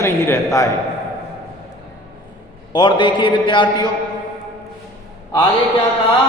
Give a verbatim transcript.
नहीं रहता है। और देखिए विद्यार्थियों, आगे क्या कहा,